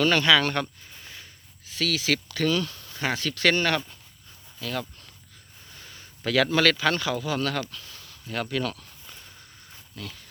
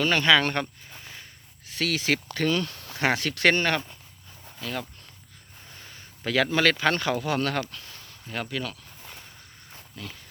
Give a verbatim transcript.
นุ่นห่างๆนะครับสี่สิบถึงห้าสิบเซนนะครับนี่ครับประหยัดเมล็ดพันธุ์เขาพร้อมนะครับนี่ครับพี่น้องนี่